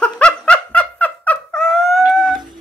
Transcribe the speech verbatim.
(no speech)